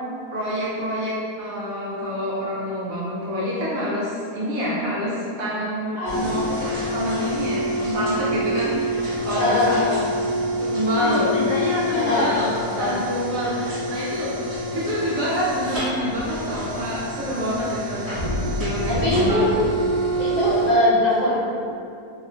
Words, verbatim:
Proyek-proyek, eee, kalau orang mau bangun proyek kan harus ini ya, harus tanam mau tanam ini ya, semangat gitu kan. Kalau mau Heeh. Betul, mau biasanya heeh, heeh, heeh. tanam rumah. Nah itu itu dibahas, bener-bener dibahas tau, Kak, seru banget itu, gimana Tapi itu, caranya itu, eee, drakor